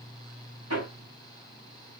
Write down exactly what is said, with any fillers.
(no speech)